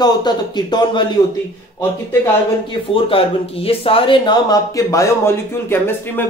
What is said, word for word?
का होता तो कीटोन वाली होती, और कितने कार्बन की? फोर कार्बन की। ये सारे नाम आपके बायोमोलिक्यूल केमिस्ट्री में